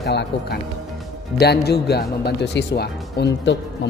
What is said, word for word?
lakukan, dan juga membantu siswa untuk